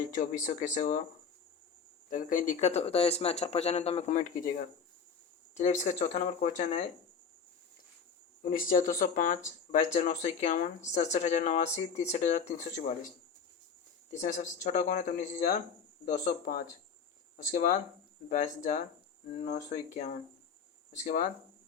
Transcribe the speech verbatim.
चौबीस सौ कैसे हुआ? तो अगर कहीं दिक्कत होता है इसमें अच्छा पहचान तो हमें कमेंट कीजिएगा। चलिए इसका चौथा नंबर क्वेश्चन है उन्नीस हज़ार दो सौ पाँच, बाईस हज़ार नौ सौ इक्यावन, सड़सठ हज़ार नवासी, तिरसठ हज़ार तीन सौ चौवालीस। इसमें सबसे छोटा कौन है? तो उन्नीस हज़ार दो सौ पाँच, उसके बाद बाईस हज़ार नौ सौ इक्यावन, उसके बाद